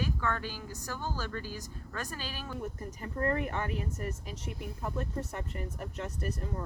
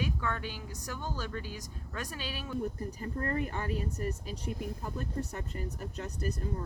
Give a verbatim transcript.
safeguarding civil liberties, resonating with contemporary audiences, and shaping public perceptions of justice and morality.